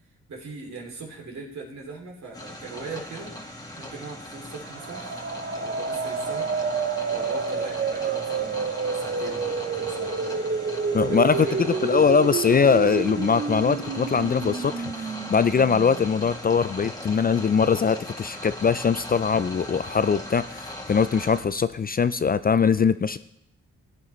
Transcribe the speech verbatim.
بقى في يعني الصبح بالليل بتبقى الدنيا زحمه، فكهوايه كده ممكن اقعد في الصبح مثلا وابص للسما وافضل رايح ساعتين ولا ساعتين. ما انا كنت كده في الاول اه، بس هي مع مع الوقت كنت بطلع عندنا فوق السطح. بعد كده مع الوقت الموضوع اتطور، بقيت ان انا انزل مره زهقت، كانت الش- كانت بقى الشمس طالعه و- وحر وبتاع. فانا قلت مش هقعد في السطح في الشمس، هتعمل ننزل نتمشى